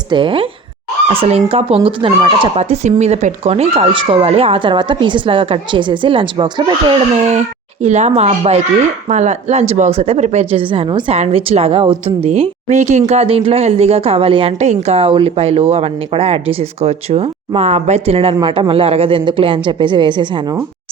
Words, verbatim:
అసలు ఇంకా పొంగుతుంది అనమాట. చపాతీ సిమ్ మీద పెట్టుకొని కాల్చుకోవాలి. ఆ తర్వాత పీసెస్ లాగా కట్ చేసేసి లంచ్ బాక్స్లో పెట్టేయడమే. ఇలా మా అబ్బాయికి మా లంచ్ బాక్స్ అయితే ప్రిపేర్ చేసేసాను. శాండ్విచ్ లాగా అవుతుంది. మీకు ఇంకా దీంట్లో హెల్తీగా కావాలి అంటే ఇంకా ఉల్లిపాయలు అవన్నీ కూడా యాడ్ చేసేసుకోవచ్చు. మా అబ్బాయి తినడనమాట, మళ్ళీ అరగదు ఎందుకులే అని చెప్పేసి వేసేసాను.